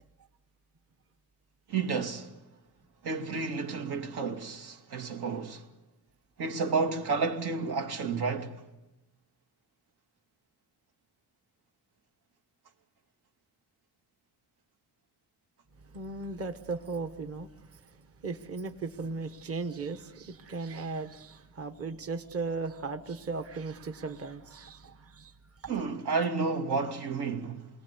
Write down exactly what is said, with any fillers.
He does. Every little bit helps, I suppose. It's about collective action, right? Mm, that's the hope, you know. If enough people make changes, it can add up. It's just uh, hard to say optimistic sometimes. Hmm, I know what you mean.